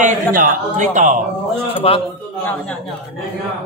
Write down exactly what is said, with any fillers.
nhỏ lấy tỏ, sao bác? Nhỏ nhỏ nhỏ này.